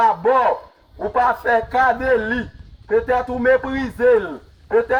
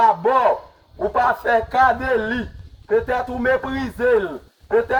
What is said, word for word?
d'abord, ou pas faire cadeau, peut-être ou mépriser, peut-être